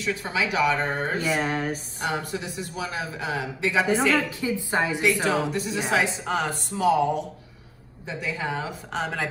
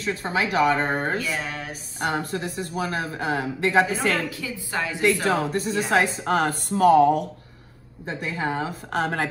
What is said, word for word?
shirts for my daughters. Yes. Um, so this is one of, um, they got the they same. They don't have kid sizes. They so, don't. This is yeah. a size uh, small that they have. Um, and I